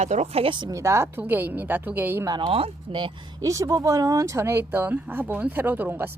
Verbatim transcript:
하도록 하겠습니다. 두 개입니다. 두 개 이만 원. 네. 이십오 번은 전에 있던 화분 새로 들어온 것 같습니다.